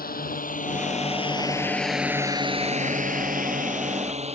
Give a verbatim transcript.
(no speech)